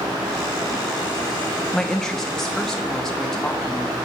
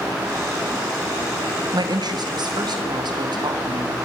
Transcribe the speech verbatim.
My interest is first of all to be talking